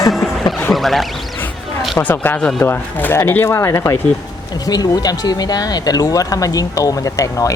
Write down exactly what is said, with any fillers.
ดูมาแล้วประสบการณ์ส่วนตัวอันนี้เรียกว่าอะไรนะขออีกทีอันนี้ไม่รู้จำชื่อไม่ได้แต่รู้ว่าถ้ามันยิ่งโตมันจะแตกหน่อ